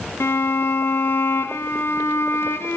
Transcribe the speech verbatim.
(no speech)